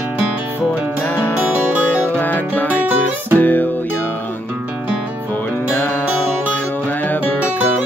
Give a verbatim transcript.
For now we'll act like we're still young. For now we'll ever come